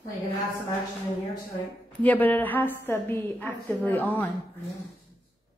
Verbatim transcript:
Well, you're going to have some action in here tonight. Yeah, but it has to be actively on.